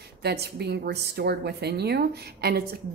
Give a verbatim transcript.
that's being restored within you. And it's